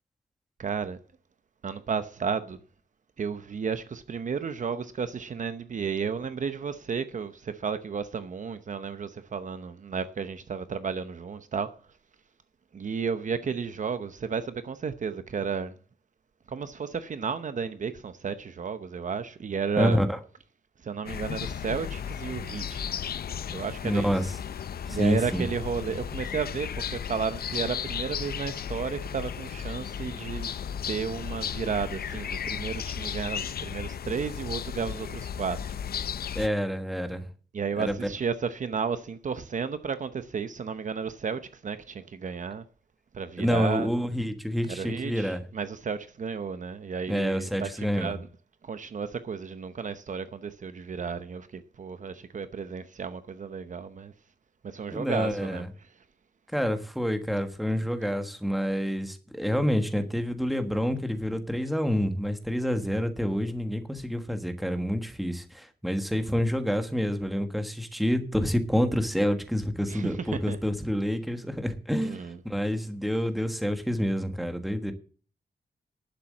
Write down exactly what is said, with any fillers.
Cara, ano passado eu vi acho que os primeiros jogos que eu assisti na N B A. E aí eu lembrei de você, que eu- você fala que gosta muito, né? Eu lembro de você falando na época que a gente tava trabalhando juntos e tal. E eu vi aqueles jogos, você vai saber com certeza, que era como se fosse a final, né, da N B A, que são sete jogos, eu acho. E era, Aham. se eu não me engano, era o Celtics e o Heat. Eu acho que era isso. Nossa. E aí Sim, era sim. aquele rolê. Eu comecei a ver porque falaram que era a primeira vez na história que estava com chance de ter uma virada, assim, do primeiro time ganhar os primeiros três e o outro ganhar os outros quatro. Era, era. E aí eu Era bem. assisti essa final, assim, torcendo pra acontecer isso. Se eu não me engano, era o Celtics, né, que tinha que ganhar pra Não, virar. o, o Hit, o Hit Era o tinha que Heat, virar. mas o Celtics ganhou, né? E É, o aí Celtics daqui ganhou. pra. Continuou essa coisa de nunca na história aconteceu de virarem. Eu fiquei, porra, achei que eu ia presenciar uma coisa legal, mas. Mas foi um Não, jogaço, né? é. Cara, foi, cara, foi um jogaço, mas é, realmente, né? Teve o do LeBron que ele virou três a um, mas três a zero até hoje ninguém conseguiu fazer, cara, muito difícil. Mas isso aí foi um jogaço mesmo. Eu lembro que eu assisti, torci contra o Celtics porque eu, sou- porque eu torço pro Lakers, Uhum. mas deu, deu Celtics mesmo, cara, doideira.